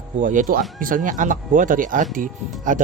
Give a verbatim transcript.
buah, yaitu misalnya anak buah dari Adi ada